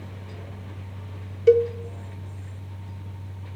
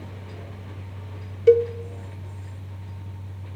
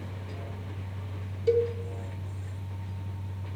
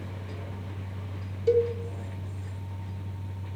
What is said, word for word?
(no speech)